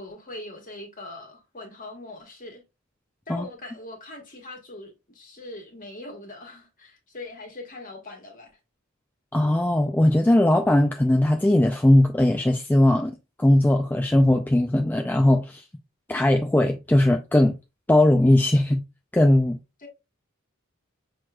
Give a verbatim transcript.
我会有这一个混合模式，但哦，我感我看其他组是没有的，所以还是看老板的吧。哦，我觉得老板可能他自己的风格也是希望工作和生活平衡的，然后他也会就是更包容一些，更对，